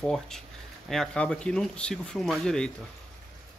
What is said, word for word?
forte. Aí acaba que não consigo filmar direito, ó.